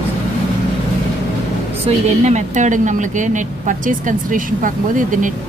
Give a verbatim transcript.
so இது என்ன மெத்தடுங்க நம்மளுக்கு நெட் பர்ச்சேஸ் கன்சிடரேஷன் பார்க்கும்போது இது நெட்